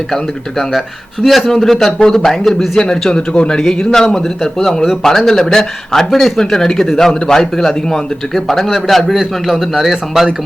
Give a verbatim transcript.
கலந்துக்கிட்டு இருக்காங்க. ஸ்ருதி ஹாசன் வந்துட்டு தற்போது பயங்கர பிஸியாக நடிச்சு வந்துட்டு இருக்க ஒரு நடிகை. இருந்தாலும் வந்துட்டு தற்போது அவங்களுக்கு படங்களை விட அட்வர்டைஸ்மெண்ட்ல நடிக்கிறதுக்கு தான் வந்துட்டு வாய்ப்புகள் அதிகமாக வந்துட்டு இருக்கு. படங்களை விட அட்வர்டைஸ்மெண்ட்ல வந்து நிறைய சம்பாதிக்க